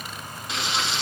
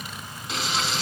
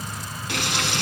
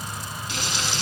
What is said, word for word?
(no speech)